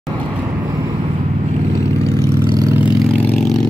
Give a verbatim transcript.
(no speech)